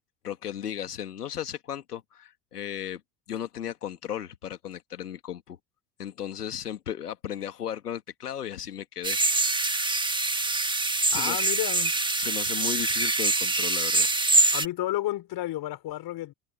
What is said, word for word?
Rocket League hace no sé hace cuánto, eh, yo no tenía control para conectar en mi compu. Entonces empe- aprendí a jugar con el teclado y así me quedé. Se me, Ah, mira, se me hace muy difícil con el control, la verdad. a mí todo lo contrario para jugar Rocket.